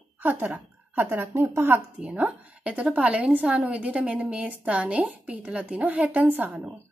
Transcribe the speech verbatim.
හතරක්. හතරක් නෙවෙයි පහක් තියෙනවා. එතකොට පළවෙනි සානුව විදිහට මෙන්න මේ ස්ථානේ පිහිටලා තිනවා හැටන් සානුව.